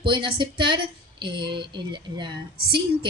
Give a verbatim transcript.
pueden aceptar eh, el, la, sin que